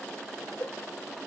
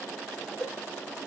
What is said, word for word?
(no speech)